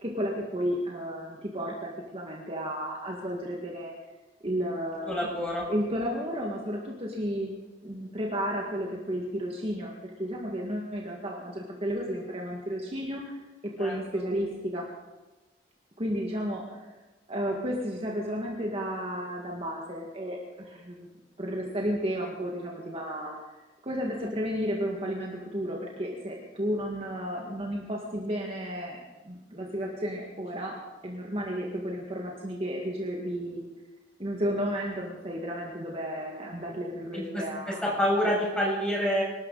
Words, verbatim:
che è quella che poi uh, ti porta effettivamente a, a svolgere bene il, il, tuo lavoro. il tuo lavoro, ma soprattutto ci prepara a quello che poi è il tirocinio, perché diciamo che noi in realtà la maggior parte delle cose le faremo in tirocinio e poi in specialistica, quindi diciamo uh, questo ci serve solamente da, da base. E per restare in tema un po' diciamo ti va come adesso a prevenire per un fallimento futuro, perché se tu non, non imposti bene la situazione ora, è normale che dopo le informazioni che ricevevi in un secondo momento non sai veramente dove andarle a... Questa paura di fallire